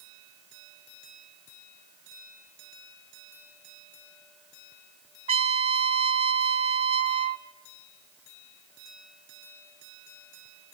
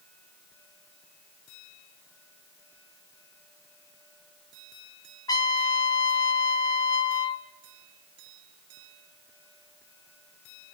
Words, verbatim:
(no speech)